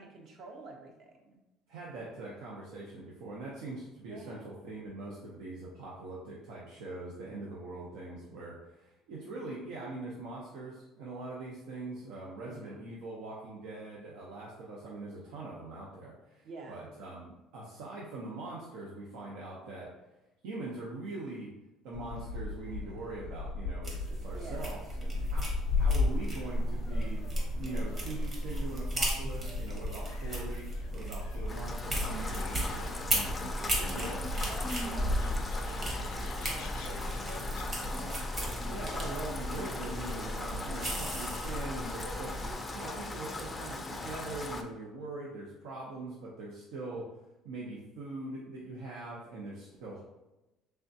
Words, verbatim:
control everything. Had that uh, conversation before, and that seems to be a central theme in most of these apocalyptic type shows, the end of the world things, where it's really, yeah, I mean, there's monsters in a lot of these things, uh, Resident Evil, Walking Dead, uh, Last of Us, I mean, there's a ton of them out there. Yeah. But um, aside from the monsters, we find out that humans are really the monsters we need to worry about, you know, it's ourselves. Yeah. And how, how are we going to be, you know, two weeks into an apocalypse, you know, what about four weeks, what about four months? Problems, but there's still maybe food that you have, and there's still